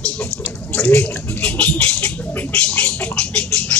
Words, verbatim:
Hey.